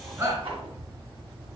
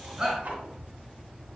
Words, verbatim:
(no speech)